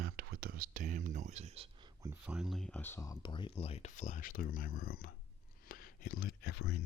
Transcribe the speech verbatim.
snapped with those damn noises when finally I saw a bright light flash through my room. It lit every